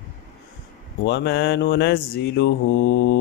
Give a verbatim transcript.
وما ننزله